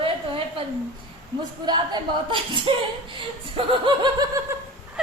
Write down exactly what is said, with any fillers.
तो है पर मुस्कुराते बहुत अच्छे।